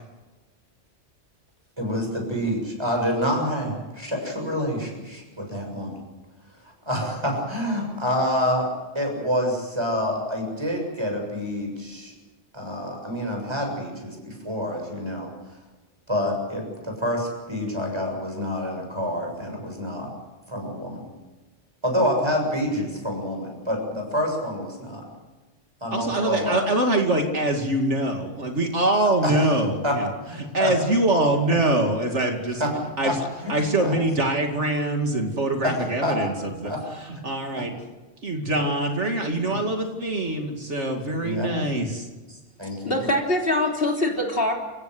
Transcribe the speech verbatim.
It was the beach. I did not have sexual relations with that woman. uh, it was, uh, I did get a beach. Uh, I mean, I've had beaches before, as you know, but it, the first beach I got was not in a card, and it was not from a woman. Although I've had beaches from women, but the first one was not. Also, I love that. I love how you like, as you know, like we all know, yeah. As you all know, as I've just, I, I showed many diagrams and photographic evidence of them. All right, thank you, Don. Very nice. You know, I love a theme, so very yeah. nice. Thank you. The fact that y'all tilted the car